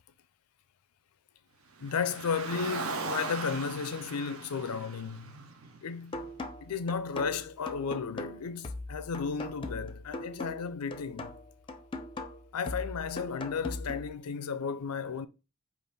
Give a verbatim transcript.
That's probably why the conversation feels so grounding. It it is not rushed or overloaded. It has a room to breathe and it has a breathing. I find myself understanding things about my own